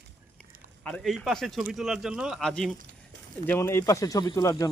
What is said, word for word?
আর এই পাশে ছবি তোলার জন্য আজিম, যেমন এই পাশে ছবি তোলার জন্য